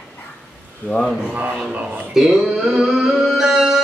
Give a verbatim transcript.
إنا